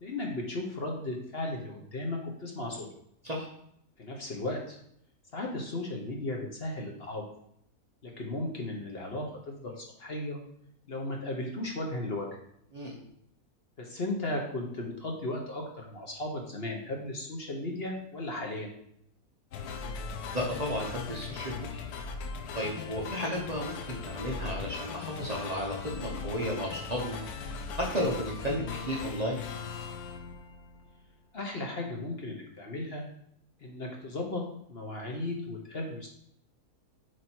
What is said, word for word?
لأنك بتشوف رد الفعل اللي قدامك وبتسمع صوته. صح. في نفس الوقت ساعات السوشيال ميديا بتسهل التعاطف، لكن ممكن إن العلاقة تفضل سطحية لو ما تقابلتوش وجها لوجه. مم. بس أنت كنت بتقضي وقت أكتر مع أصحابك زمان قبل السوشيال ميديا ولا حاليا؟ لا طبعا قبل السوشيال ميديا. طيب هو في حاجات بقى ممكن نعملها علشان نحافظ على علاقتنا القوية مع أصحابنا حتى لو بنتكلم كتير أونلاين؟ أحلى حاجة ممكن إنك تعملها إنك تظبط مواعيد وتقابل